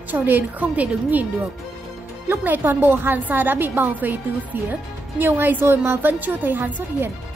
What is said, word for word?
cho nên không thể đứng nhìn được. Lúc này toàn bộ Hàn Gia đã bị bao vây tứ phía, nhiều ngày rồi mà vẫn chưa thấy hắn xuất hiện.